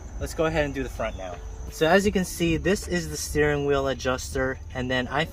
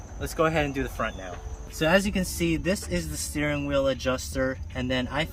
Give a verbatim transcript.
Let's go ahead and do the front now. So as you can see, this is the steering wheel adjuster, and then I